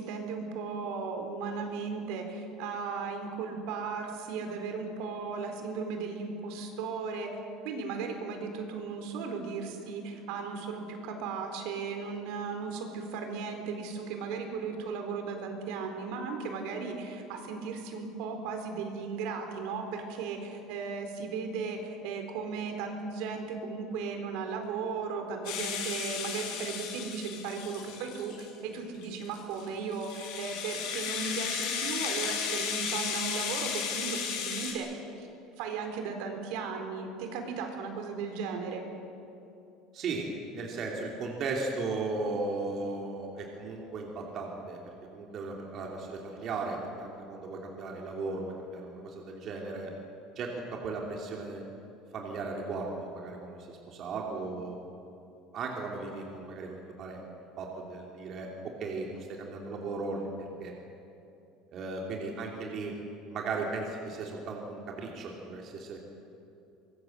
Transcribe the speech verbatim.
tende un po' umanamente a incolparsi, ad avere un po' la sindrome dell'impostore. Quindi magari, come hai detto tu, non solo dirsi: "Ah, non sono più capace, non non so più far niente", visto che magari quello è il tuo lavoro da tanti anni, ma anche magari a sentirsi un po' quasi degli ingrati, no, perché, ehm, si vede, ehm, come tanta gente comunque non ha lavoro, tanta gente magari sarebbe felice di fare quello che fai tu e tu ti dici: "Ma come? Io, ehm, perché non mi piace più, allora sto rinunciando a un lavoro che comunque possibilmente fai anche da tanti anni". Ti è capitata una cosa del genere? Sì, nel senso il contesto è comunque impattante, perché comunque è una una questione familiare, perché anche quando vuoi cambiare lavoro, vuoi cambiare una cosa del genere, c'è tutta poi la pressione familiare a riguardo, magari quando sei sposato, anche quando vivi con magari con i tuoi parenti, il fatto del dire: "Okay, tu stai cambiando lavoro, perché?" Ehm, quindi anche lì magari pensi che sia soltanto un capriccio che dovresti essere